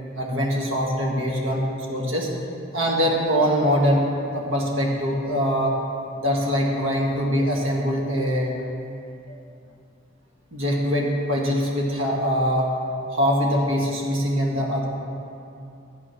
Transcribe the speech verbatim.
advances often based on sources and their own modern uh, perspective. Uh, that's like trying to be assemble a jagged puzzles with ha- uh, half of the pieces missing and the other.